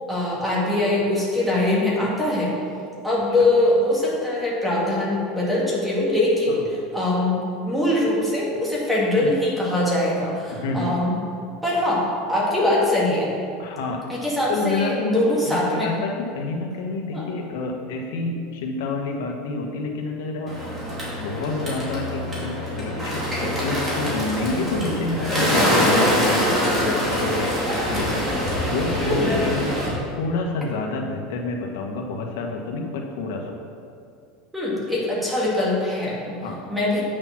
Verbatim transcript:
अ, RBI उसके दायरे में आता है। अब हो सकता है प्रावधान बदल चुके हों, लेकिन अम, मूल रूप से उसे फेडरल ही कहा जाएगा। हुँ, हुँ। अम, पर हाँ, आपकी बात सही है। हाँ, एक हिसाब तो से मेरा दोनों साथ मेरा में ऐसा है ना कहीं न कहीं हाँ, देखिए अ, ऐसी चिंता वाली बात नहीं होती लेकिन अगर आप बहुत ज़्यादा एक अ, कॉर्पोरेट को मानेंगे तो मुझे लगता है कि वो थोड़ा थोड़ा-सा ज़्यादा बेहतर मैं बताऊँगा, बहुत ज़्यादा तो नहीं पर थोड़ा-सा। हुँ, एक अच्छा विकल्प है। हाँ। मैं भी